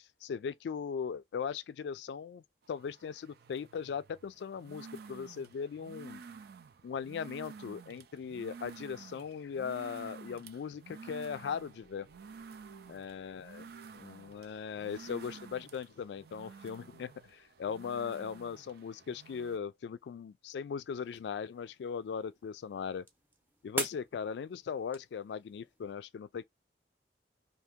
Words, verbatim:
Você vê que o, eu acho que a direção talvez tenha sido feita já até pensando na música, porque você vê ali um, um alinhamento entre a direção e a, e a música que é raro de ver. É, é, esse eu gostei bastante também. Então o filme é uma, é uma, são músicas que filme com sem músicas originais, mas que eu adoro a trilha sonora. E você, cara, além do Star Wars, que é magnífico, né? Acho que não tem